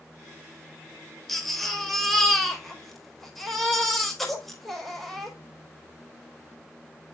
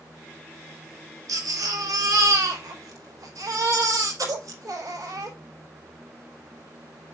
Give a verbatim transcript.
(no speech)